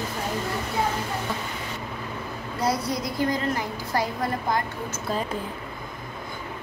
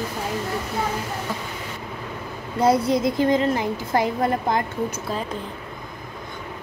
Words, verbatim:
Five देखना है guys. ये देखिए मेरा नाइन्टी फाइव वाला पार्ट हो चुका है।